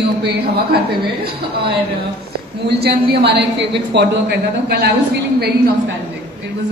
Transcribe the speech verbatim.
पे हवा खाते हुए। और मूलचंद भी हमारा एक फेवरेट स्पॉट हुआ करता था। कल I was feeling very nostalgic. It was